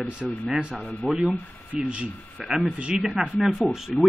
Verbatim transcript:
بيساوي الماس على الفوليوم في الجي. فام في جي دي احنا عارفينها الفورس الويت